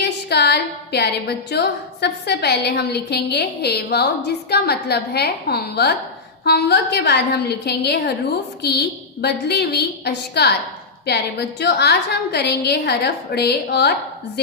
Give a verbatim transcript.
नमस्कार प्यारे बच्चों, सबसे पहले हम लिखेंगे हैव आउट जिसका मतलब है होमवर्क। होमवर्क के बाद हम लिखेंगे हरूफ की बदली हुई अशकार। प्यारे बच्चों, आज हम करेंगे हरफ रे और